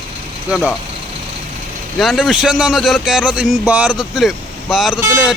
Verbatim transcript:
ഇതുണ്ടോ. ഞാൻ എൻ്റെ വിഷയം എന്താണെന്ന് വെച്ചാൽ കേരളത്തിൽ ഭാരതത്തിൽ ഭാരതത്തിലെ